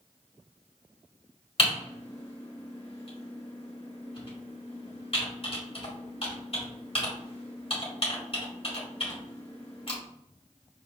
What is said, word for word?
(no speech)